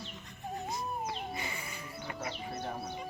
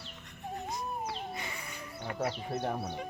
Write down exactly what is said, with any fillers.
Apa sih saya dah mana?